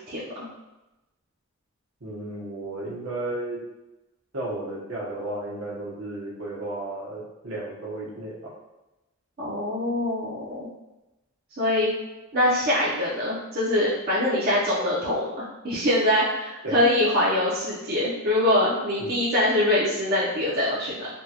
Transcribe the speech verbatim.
天吗？嗯，我应该照我的假的话，应该都是规划两周以内吧。哦，所以那下一个呢？就是反正你现在中乐透了嘛，你现在可对，以环游世界。如果你第嗯，一站是瑞士，那你第二站要去哪？